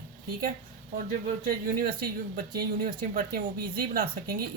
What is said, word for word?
ठीक है। और जो बच्चे यूनिवर्सिटी बच्चे यूनिवर्सिटी में पढ़ते हैं वो भी ईजी बना सकेंगे।